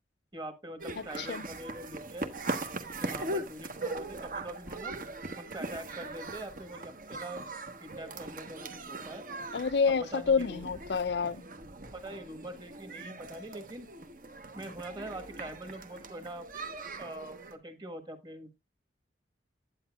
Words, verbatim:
कि वहाँ पे मतलब प्राइवेट वगैरह देते हैं, वहाँ पर टूरिस्ट लोग होते कभी कभी वो लोग हमसे अटैक कर देते हैं, अपने कोई हफ्ते का किडनैप कर लेते हैं, कुछ होता है। अरे ऐसा तो नहीं होता यार, पता नहीं रूमर देखी नहीं है पता नहीं, लेकिन मैं सुना था बाकी ट्राइबल लोग बहुत ना प्रोटेक्टिव होते हैं अपने